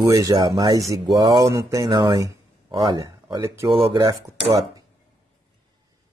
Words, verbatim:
Duas já, mais igual não tem não, hein? Olha, olha que holográfico top.